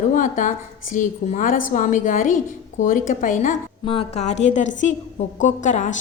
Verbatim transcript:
తరువాత శ్రీ కుమారస్వామి గారి కోరిక పైన మా కార్యదర్శి ఒక్కొక్క రాష్ట్ర